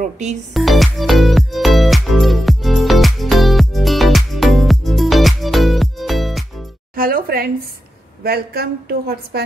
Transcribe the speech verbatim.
Rotis. Hello friends, welcome to हॉटस्पैन